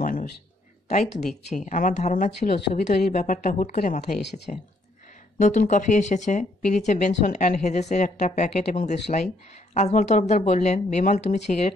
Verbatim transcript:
মানুষ। তাই তো দেখছি, আমার ধারণা ছিল ছবি তৈরির ব্যাপারটা হুট করে মাথায় এসেছে। নতুন কফি এসেছে, পিরিচে বেনসন অ্যান্ড হেজেসের একটা প্যাকেট এবং দেশলাই। আজমল তরফদার বললেন, বিমল তুমি সিগারেট